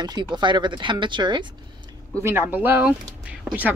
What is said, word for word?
People fight over the temperatures. Moving down below, we just have